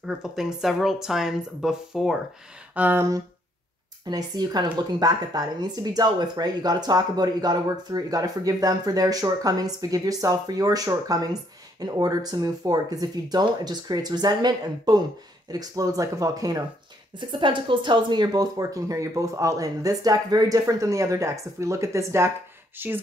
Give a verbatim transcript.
hurtful things several times before. Um, and I see you kind of looking back at that. It needs to be dealt with, right? You got to talk about it. You got to work through it. You got to forgive them for their shortcomings, forgive yourself for your shortcomings in order to move forward. Because if you don't, it just creates resentment and boom, it explodes like a volcano. The Six of Pentacles tells me you're both working here. You're both all in. This deck, very different than the other decks. If we look at this deck, she's